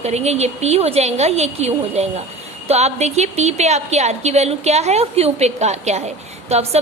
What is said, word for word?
करेंगे, ये P हो जाएगा, ये Q हो जाएगा। तो आप देखिए P पे आपकी R की वैल्यू क्या है और Q पे क्या है। तो आप सब